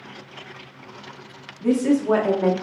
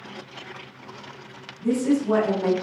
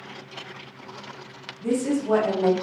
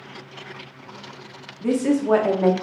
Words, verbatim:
This is what a